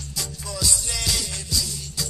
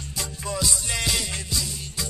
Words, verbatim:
but let me